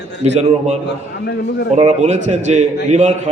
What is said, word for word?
মিজানুর রহমান ওনারা বলেছেন যে রিমার